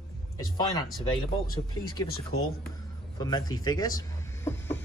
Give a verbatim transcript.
There's finance available, so please give us a call for monthly figures.